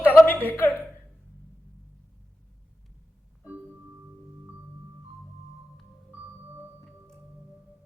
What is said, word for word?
त्याला मी भेकळ.